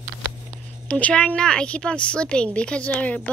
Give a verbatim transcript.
I'm trying not. I keep on slipping because our